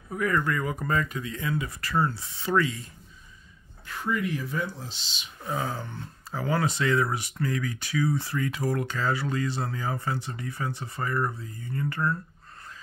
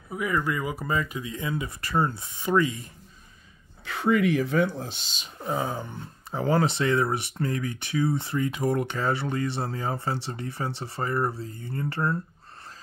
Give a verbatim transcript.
Okay, everybody, welcome back to the end of turn three. Pretty eventless. Um, I want to say there was maybe two, three total casualties on the offensive defensive fire of the Union turn.